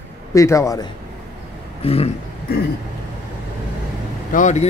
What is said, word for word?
ပေးထားပါတယ်။ဒါဒီ